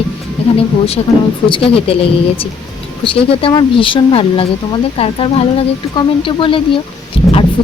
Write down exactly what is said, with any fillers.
এখানে বসে এখন আমি ফুচকা খেতে লেগে গেছি। ফুচকা খেতে আমার ভীষণ ভালো লাগে, তোমাদের কার কার ভালো লাগে একটু কমেন্টে বলে দিও। আর